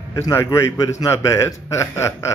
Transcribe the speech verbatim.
It's not great, but it's not bad.